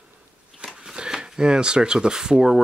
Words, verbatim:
And starts with a forward